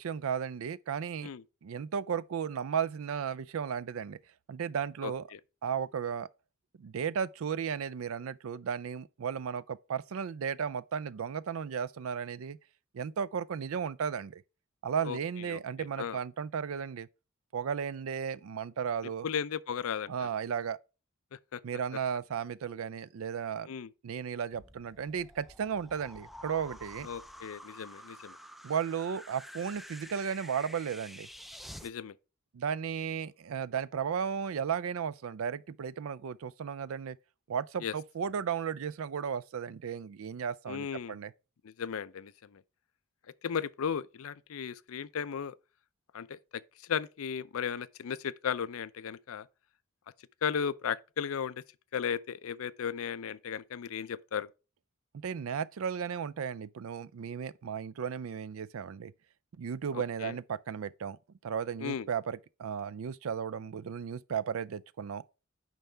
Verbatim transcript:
విషయం కాదండి. కానీ హ్మ్. ఎంతో కొరకు నమ్మాల్సిన విషయం లాంటిదండి. అంటే దాంట్లో ఓకే. ఆ ఒక డేటా చోరీ అనేది మీరన్నట్లు దాన్ని వాళ్ళు మన ఒక పర్సనల్ డేటా మొత్తాన్ని దొంగతనం జేస్తున్నారనేది ఎంతో కొరకు నిజం ఉంటాదండి. అలా ఓకే. లేనిదే అంటే ఓకే. మనకు ఆ! అంటుంటారు గదండీ! పొగ లేనిదే మంట రాదు. నిప్పు లేనిదే పొగ ఆ! రాదంటారు. ఇలాగ మీరన్న సామెతలు గాని, లేదా హ్మ్. నేను ఇలా జెప్తున్నట్టు అంటే ఇది ఖచ్చితంగా ఉంటదండి. ఎక్కడో ఒకటి ఓకే. నిజమే. నిజమే. వాళ్ళు ఆ ఫోన్‌ని ఫిజికల్‌గానే వాడబల్లేదండి. నిజమే. దాన్ని ఆహ్, దాని ప్రభావం ఎలాగైనా వస్తుంది. డైరెక్ట్ ఇప్పుడైతే మనకు చూస్తున్నాం గదండీ! వాట్సాప్‌లో యెస్. ఫోటో డౌన్‌లోడ్ జేసినా గూడా వస్తదంటే ఇంకేం జేస్తామండి హ్మ్. చెప్పండి? నిజమే అండి. నిజమే. అయితే మరిప్పుడు ఇలాంటి స్క్రీన్ టైము అంటే తగ్గించడానికి మరేమైనా చిన్న చిట్కాలు ఉన్నాయంటే గనక, ఆ చిట్కాలు ప్రాక్టికల్‌గా ఉండే చిట్కాలైతే ఏవైతే ఉన్నాయని అంటే గనక మీరేం జెప్తారు? అంటే నేచురల్‌గానే ఉంటాయండి. ఇప్పుడు మేమే మా ఇంట్లోనే మేమేం జేసామండి. యూట్యూబ్ అనే ఓకే. దాన్ని పక్కన బెట్టాం. తర్వాత న్యూస్ హ్మ్. పేపర్‌కి ఆహ్, న్యూస్ చదవడం బదులు న్యూస్ పేపరే తెచ్చుకున్నాం.